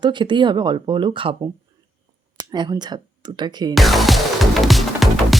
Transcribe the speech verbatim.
তো খেতেই হবে, অল্প হলেও খাবো। এখন ছাতুটা খেয়ে নিই।